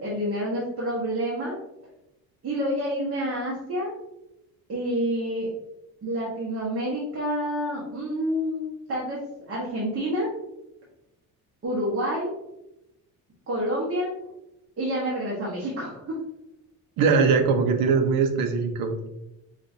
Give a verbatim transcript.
el dinero no es problema. Y luego ya irme a Asia y Latinoamérica, mmm, tal vez Argentina, Uruguay, Colombia y ya me regreso a México. Ya, ya, como que tienes muy específico.